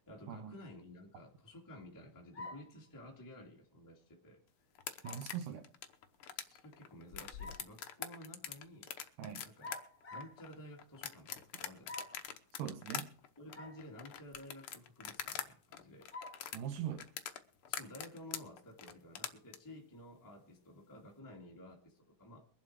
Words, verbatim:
あと学内になんか図書館みたいな感じで独立してアートギャラリーが存在してて、何すかそれ。それ結構珍しい。学校の中に、はい、なんかなんちゃら大学図書館ってあるじゃないですか。そうですね。そういう感じでなんちゃら大学と特別みたいな感じで。面白い。大学のものを扱ってるわけではなくて、地域のアーティストとか学内にいるアーティストとか、まあ